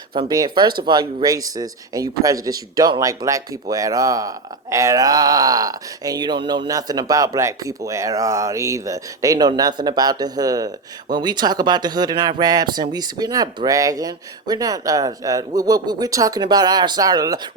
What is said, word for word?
From being, first of all, you racist and you prejudiced. You don't like black people at all, at all. And you don't know nothing about black people at all either. They know nothing about the hood. When we talk about the hood in our raps, and we, we're not bragging. We're not, uh, uh, we, we, we're talking about our side of